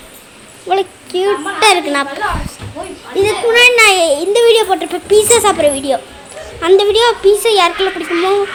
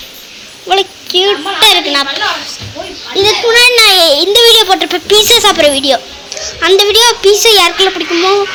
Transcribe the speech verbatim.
இவ்வளோ க்யூட்டாக இருக்கு. நான் இதுக்கு முன்னாடி நான் இந்த வீடியோ போட்டிருப்பேன், பீஸா சாப்பிட்ற வீடியோ. அந்த வீடியோ பீஸா யாருக்குள்ள பிடிக்குமோ